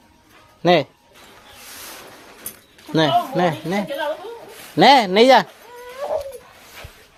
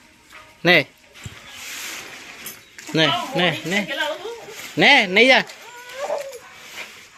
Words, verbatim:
Nè. Nè, nè, nè. Nè, ní ra.